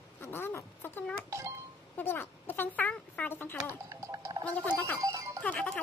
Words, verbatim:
and then the second mode will be like different song for different color. Then you can just like turn up the color